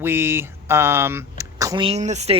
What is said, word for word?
we um, clean the station.